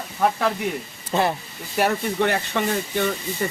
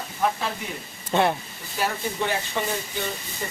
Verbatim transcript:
সাত কার দিয়ে হ্যাঁ তেরো পিস করে একসঙ্গে কেউ